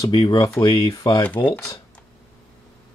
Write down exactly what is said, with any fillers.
This will be roughly five volts.